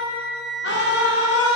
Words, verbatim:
(no speech)